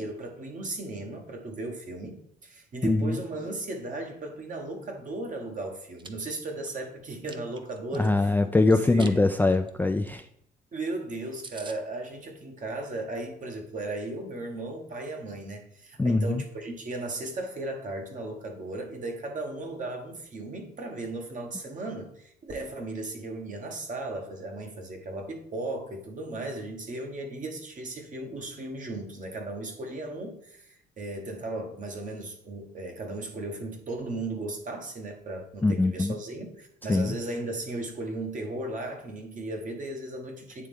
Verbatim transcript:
para tu ir no cinema, para tu ver o filme, e depois uhum. uma ansiedade para tu ir na locadora alugar o filme. Não sei se tu é dessa época que ia na locadora. Ah, eu peguei o final dessa época aí. Meu Deus, cara, a gente aqui em casa, aí, por exemplo, era eu, meu irmão, o pai e a mãe, né? Uhum. Então, tipo, a gente ia na sexta-feira à tarde na locadora, e daí cada um alugava um filme para ver no final de semana. E daí a família se reunia na sala, fazia, a mãe fazia aquela pipoca e tudo mais, a gente se reunia ali e assistia esse filme, os filmes juntos, né? Cada um escolhia um, é, tentava mais ou menos, um, é, cada um escolher um filme que todo mundo gostasse, né? Para não ter uhum. que ver sozinho. Mas Sim. às vezes ainda assim eu escolhi um terror lá, que ninguém queria ver, daí às vezes a noite tinha que